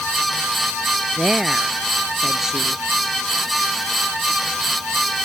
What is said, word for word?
"There," said she.